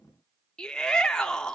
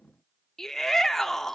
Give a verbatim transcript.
Yeah!